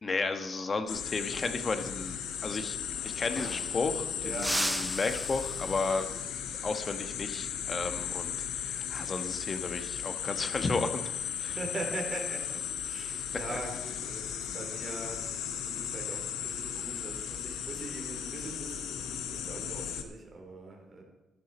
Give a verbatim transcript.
Nee, also Sonnensystem, ich kenne nicht mal diesen, also ich, ich kenne diesen Spruch, diesen, diesen Merkspruch, aber auswendig nicht. Ähm, und ah, Sonnensystem, da bin ich auch ganz verloren. Ja, gut, das ist bei mir vielleicht auch ein bisschen Beruf, das muss ich, muss ich ein bisschen wissen, ist auch nicht auswendig, aber